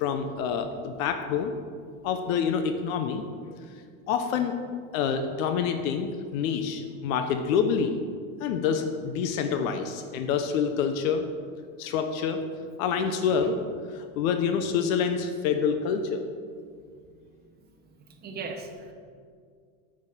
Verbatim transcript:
from uh, the backbone of the you know economy, often a dominating niche market globally, and thus decentralized industrial culture structure aligns well with you know Switzerland's federal culture. Yes,